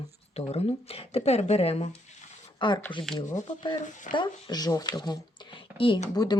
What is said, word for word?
в сторону. Тепер беремо аркуш білого паперу та жовтого. І будемо